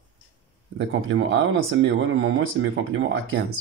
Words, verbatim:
Le complément A, on a سميه هو normalement يسميه complément A quinze.